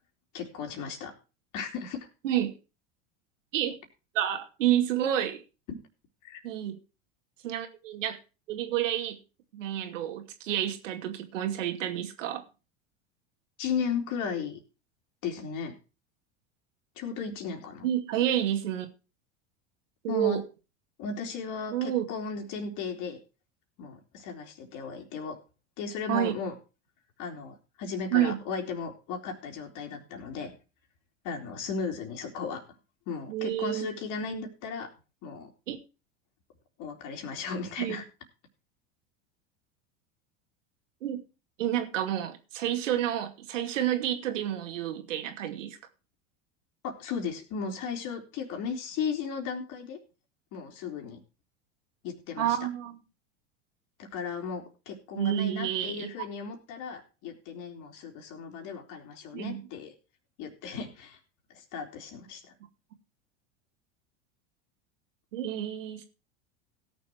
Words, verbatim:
結婚しました。はい。いいか。いい、すごい。いい。ちなみにな、どれぐらい、なんやろう、お付き合いしたと結婚されたんですか？いちねんくらいですね。ちょうどいちねんかな。いい、早いですね。もう、お、私は結お、婚前提でもう探しててお相手を。で、それはい、ももう、あの、初めからはい。お相手も分かった状態だったので、あの、スムーズにそこは、もう結婚する気がないんだったら、もえ、え、うお別れしましょうみたいな。はい。え、なんかもう、最初の、最初のデートでもう言うみたいな感じですか？あ、そうです。もう最初っていうかメッセージの段階でもうすぐに言ってました。ああだからもう結婚ー、がないなっていうええ、ふうに思ったら言ってね、もうすぐその場で別れましょうねっはい。て言ってスタートしました。ええ、